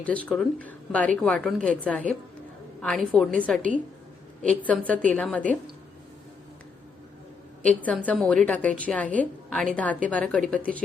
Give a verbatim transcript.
adjust करून बारीक वाटून घ्यायचं आहे आणि फोडणीसाठी एक चमचा तेलामध्ये एक चमचा मोहरी टाकायची आहे आणि दहा ते बारा कढीपत्त्याची